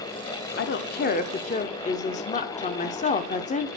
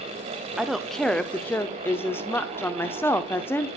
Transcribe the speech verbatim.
I don't care if the joke is as much on myself as in